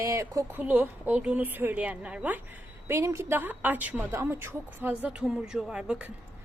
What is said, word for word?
e, kokulu olduğunu söyleyenler var. Benimki daha açmadı ama çok fazla tomurcuğu var. Bakın